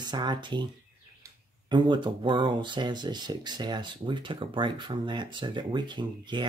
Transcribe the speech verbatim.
society and what the world says is success. We've took a break from that so that we can get